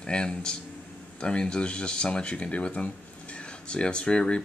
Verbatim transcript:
and I mean, there's just so much you can do with them. So you have Spirit Reaper.